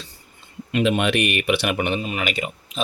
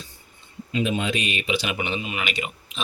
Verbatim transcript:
இந்த மாதிரி பிரச்சனை பண்ணுதுன்னு நம்ம நினைக்கிறோம்.